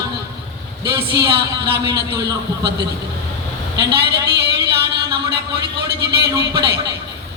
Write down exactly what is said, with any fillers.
ദേശീയ ഗ്രാമീണ തൊഴിലുറപ്പ് പദ്ധതി രണ്ടായിരത്തി ഏഴിലാണ് നമ്മുടെ കോഴിക്കോട് ജില്ലയിൽ ഉൾപ്പെടെ